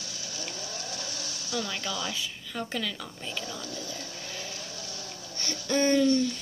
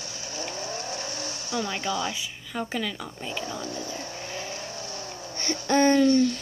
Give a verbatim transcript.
Oh my gosh, how can I not make it onto there? Um...